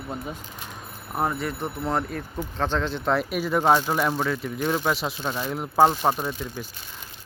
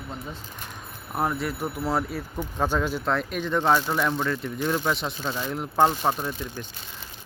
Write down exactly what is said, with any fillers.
পঞ্চাশ। আর যেহেতু তোমার এর খুব কাছাকাছি তাই এই যে দেখো আরেকটা হলো এমব্রয়ডারি থ্রি পিস, যেগুলো প্রায় সাতশো টাকা। এগুলো পাল পাথরের থ্রি পিস।